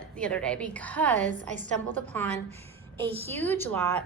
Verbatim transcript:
the other day because I stumbled upon a huge lot